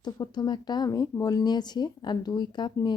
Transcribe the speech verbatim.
তো প্রথমে একটা আমি বোল নিয়েছি আর দুই কাপ নিয়ে